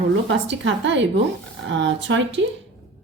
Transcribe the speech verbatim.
হলো পাঁচটি খাতা এবং ছয়টি